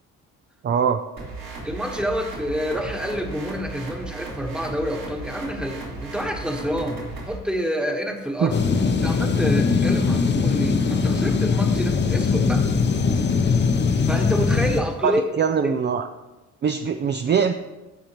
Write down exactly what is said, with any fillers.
اه. الماتش دوت آه، راح قال للجمهور انا كسبان مش عارف اربعه دوري ابطال. يا عم خل... انت واحد خسران، حط آه، عينك في الارض. انت عمال تتكلم مع الجمهور ليه؟ ما انت خسرت الماتش ده، اسكت بقى. فانت متخيل العقليه؟ يعني إنه مش بي مش بيقبل